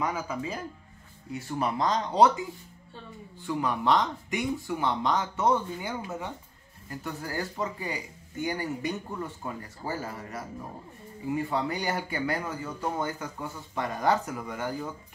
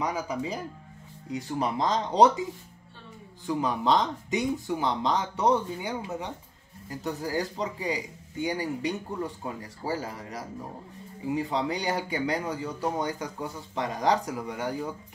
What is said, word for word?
hermana también, y su mamá, Oti, su mamá, Tim, su mamá, todos vinieron, ¿verdad? Entonces es porque tienen vínculos con la escuela, ¿verdad? No, en mi familia es el que menos yo tomo de estas cosas para dárselos, ¿verdad? Yo